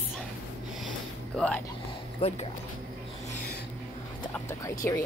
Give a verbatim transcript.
Good. Good girl. Up the criteria.